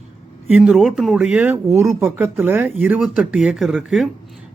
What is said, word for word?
இந்த ரோட்டினுடைய ஒரு பக்கத்தில் இருபத்தெட்டு ஏக்கர் இருக்குது.